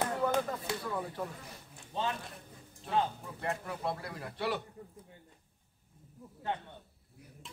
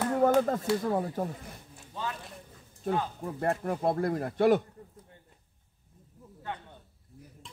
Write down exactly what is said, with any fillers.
শুরু ভালো তার শেষও ভালো। চলো চলো, কোনো ব্যাট কোনো প্রবলেমই না। চলো।